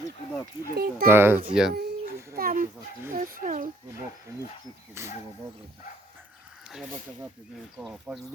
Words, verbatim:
Та я. Там пішов. Треба казати до якого.